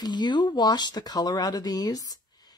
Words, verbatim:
you wash the color out of these,